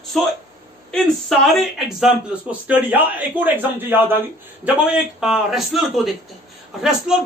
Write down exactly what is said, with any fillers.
सो so, इन सारे examples को study, या एक और एग्जाम्पल याद आ गई, जब हम एक रेसलर को देखते हैं, रेसलर